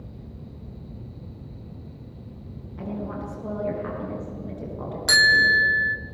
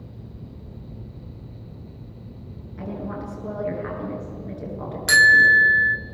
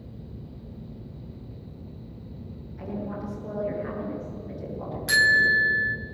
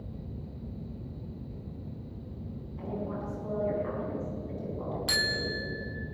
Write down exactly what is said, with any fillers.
I didn't want to spoil your happiness. I did fall to